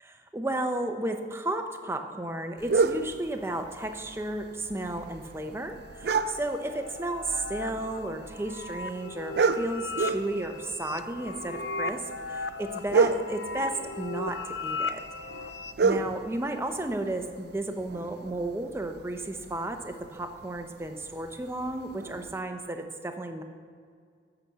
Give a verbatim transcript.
Well, with popped popcorn, it's usually about texture, smell, and flavor. So if it smells stale or tastes strange or feels chewy or soggy instead of crisp, it's be- it's best not to eat it. Now, you might also notice visible mo- mold or greasy spots if the popcorn's been stored too long, which are signs that it's definitely